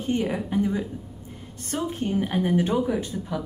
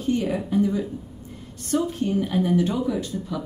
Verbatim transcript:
here, and they were so keen, and then they'd all go out to the pub